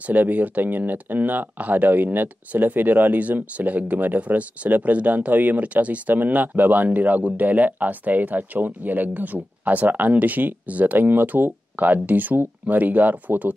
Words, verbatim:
ስለ ብሔርተኝነት እና አሃዳዊነት ስለ ፌዴራሊዝም ስለ ህግ መደፍረስ ስለ ፕሬዝዳንታዊ የምርጫ ሲስተም እና በባንዲራ ጉዳይ ላይ አስተያየታቸውን የለገሱ አስራ አንድ ሺህ ዘጠኝ መቶ ከአዲሱ መሪ ጋር ፎቶ